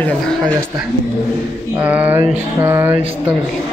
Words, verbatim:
Mírala, ahí está. Ahí, ahí está.